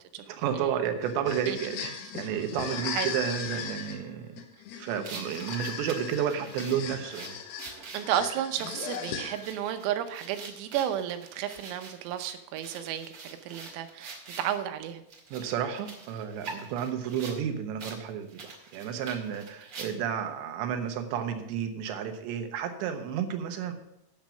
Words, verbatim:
آه طبعًا، يعني كان طعم غريب يعني يعني طعم جديد حلو. كده يعني ف ما شُفتوش قبل كده ولا حتى اللون نفسه يعني. أنت أصلًا شخص بيحب إن هو يجرّب حاجات جديدة والّا بتخاف إنها ما تطلعش كويسة زي الحاجات اللي أنت متعوّد عليها؟ أنا بصراحة آه لأ، بيكون عندي فضول رهيب إن أنا أجرّب حاجة جديدة، يعني مثلًا آآ ده عمل مثلًا طعم جديد مش عارف إيه، حتى ممكن مثلًا